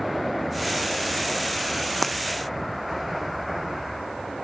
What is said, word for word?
(no speech)